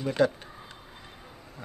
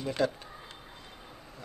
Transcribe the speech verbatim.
limited